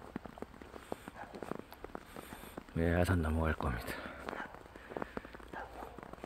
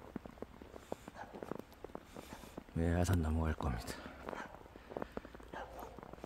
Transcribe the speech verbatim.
외야산 넘어갈 겁니다.